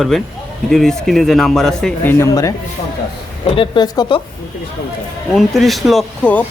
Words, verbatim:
করবেন ভিডিওর স্ক্রিনে যে নাম্বার আছে এই নাম্বারে। এটার প্রাইস কত? উনত্রিশ লক্ষ